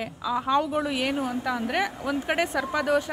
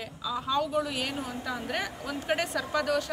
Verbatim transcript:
ಆ ಹಾವುಗಳು ಏನು ಅಂತ ಅಂದರೆ ಒಂದು ಕಡೆ ಸರ್ಪದೋಷ